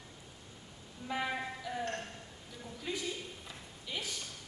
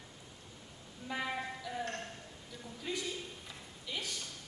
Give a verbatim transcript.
Maar uh, de conclusie is